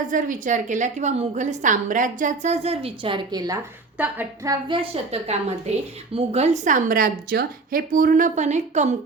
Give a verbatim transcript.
जर विचार केला किंवा मुघल साम्राज्याचा जर विचार केला तर अठराव्या शतकामध्ये मुघल साम्राज्य हे पूर्णपणे कम